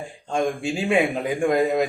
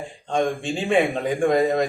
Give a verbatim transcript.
വിനിമയങ്ങൾ എന്ന്